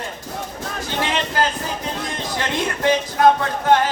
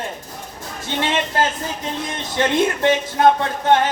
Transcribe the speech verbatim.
जिन्हें पैसे के लिए शरीर बेचना पड़ता है।